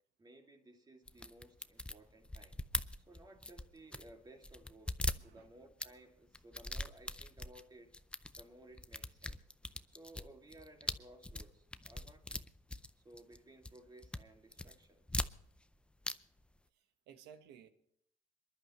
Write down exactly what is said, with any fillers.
Maybe this is the most important time. So not just the uh, best or worst. So the more time, so the more I think about it, the more it makes sense. So uh, we are at a crossroads, are not we? So between progress and distraction. Exactly.